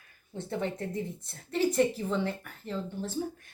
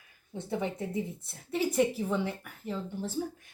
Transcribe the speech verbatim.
Ось давайте, дивіться. Дивіться, які вони. Я одну візьму.